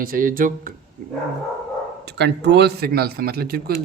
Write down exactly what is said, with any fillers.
चाहिए जो control signals है, मतलब जिनको